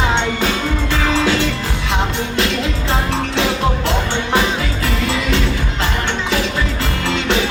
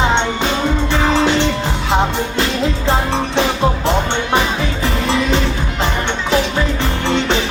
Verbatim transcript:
ยินดีหากไม่มีให้กันเธอก็บอกไม่มันไม่ดีแต่มันคงไม่ดี